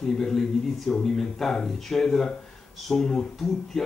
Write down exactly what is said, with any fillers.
per l'edilizia alimentari eccetera sono tutti